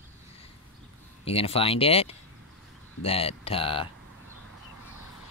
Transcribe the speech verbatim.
You're gonna find it that uh,